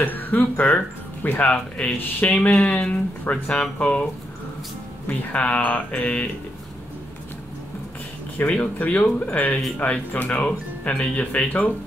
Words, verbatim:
The Hooper, we have a Shaman, for example. We have a Kilio, Kilio, a, I don't know, and a Yveto.